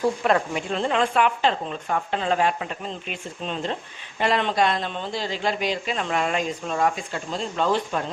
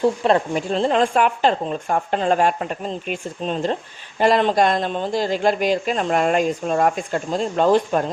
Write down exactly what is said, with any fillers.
சூப்பராக இருக்கும். மெட்டீரியல் வந்து நல்லா சாஃப்ட்டாக இருக்கும். உங்களுக்கு சாஃப்ட்டாக நல்லா வேர் பண்ணுறதுக்கு இந்த ஃப்ரீஸ் இருக்குன்னு வந்துடும். நல்லா நமக்கு நம்ம வந்து ரெகுலர் வேருக்கு நம்ம நல்லா யூஸ் பண்ணலாம். ஒரு ஆஃபீஸ் கட்டும்போது ப்ளவுஸ் பாருங்கள்.